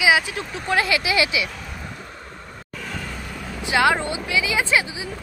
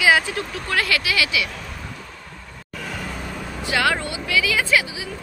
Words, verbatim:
যাচ্ছি টুকটুক করে হেঁটে হেঁটে। যা রোদ বেরিয়েছে দুদিন